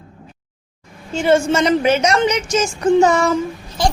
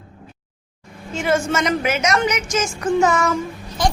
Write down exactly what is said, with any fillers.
ఈరోజు మనం bread omelette చేసుకుందాం.